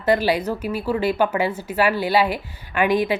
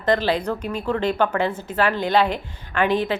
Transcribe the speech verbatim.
तरलाय जो की मी कुरडई पापड्यांसाठीच आणलेला आहे आणि त्याच्या